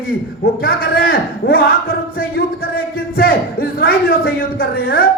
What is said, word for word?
वो क्या कर रहे हैं? वो आकर उनसे युद्ध कर रहे हैं। किनसे? इस्राएलियों से युद्ध कर रहे हैं।